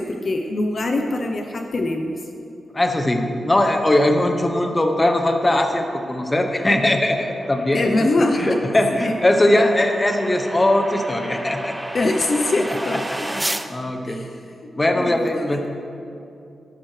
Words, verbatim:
porque lugares para viajar tenemos. Eso sí, no, hoy hay mucho mundo, todavía nos falta Asia por conocer también. Es verdad. Eso ya, eso ya es otra historia. Eso es cierto. Ok. Bueno, fíjate.